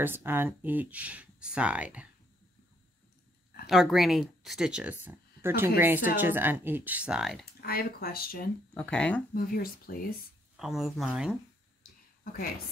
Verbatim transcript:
on each side. Or granny stitches. thirteen okay, granny so stitches on each side. I have a question. Okay. Move yours, please. I'll move mine. Okay,